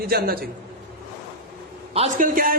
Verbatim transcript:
ये जानना चाहिए। आजकल क्या है,